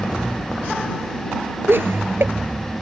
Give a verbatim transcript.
(no speech)